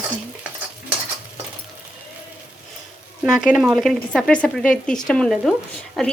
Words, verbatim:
నాకైనా మా వాళ్ళకైనా సపరేట్ సపరేట్ అయితే ఇష్టం ఉండదు. అది